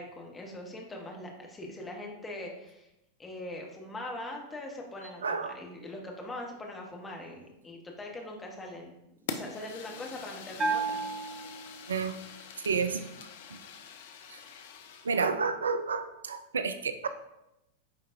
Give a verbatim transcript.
con esos síntomas. La- si, si la gente eh, fumaba antes, se ponen a tomar. Y, y los que tomaban se ponen a fumar. Y, y total que nunca salen. sa- Salen de una cosa para meterse en otra. Mm, sí es. Mira, pero es que